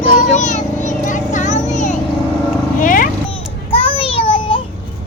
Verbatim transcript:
તો જો હે